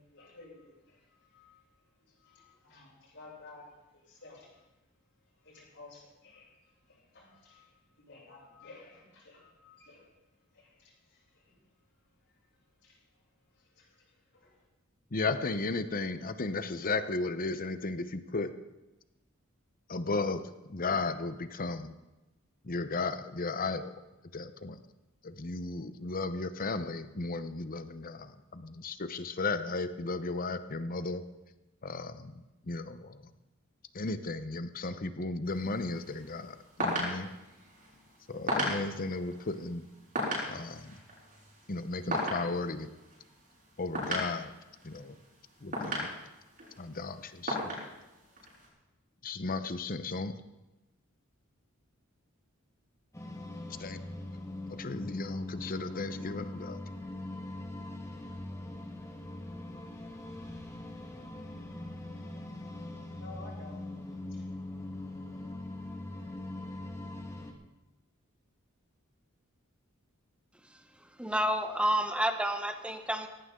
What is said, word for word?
activity. Um, without God itself, it's impossible. You will not do it. Yeah, I think anything, I think that's exactly what it is. Anything that you put above God will become your God, your idol at that point. If you love your family more than you love in God. I mean, scriptures for that, right? If you love your wife, your mother, um, you know, anything. Some people, their money is their God. You know what I mean? So anything that we're putting, um, you know, making a priority over God, you know, would be idolatrous. This is my two cents on staying. I'll treat the um, consider Thanksgiving about. No, um, I don't. I think I'm